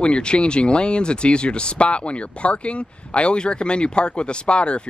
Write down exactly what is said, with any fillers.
When you're changing lanes, it's easier to spot when you're parking. I always recommend you park with a spotter if you're